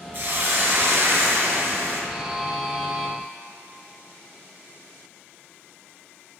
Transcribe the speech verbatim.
(no speech)